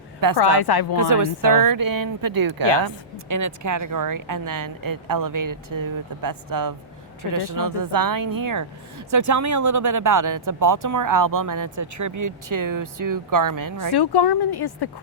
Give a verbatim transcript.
Best prize of, I've won. Because it was so. third in Paducah yes. in its category, and then it elevated to the best of traditional, traditional design, design here. So tell me a little bit about it. It's a Baltimore album, and it's a tribute to Sue Garman, right? Sue Garman is the